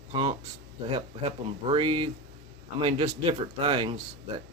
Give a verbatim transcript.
pumps to help help them breathe. I mean, just different things that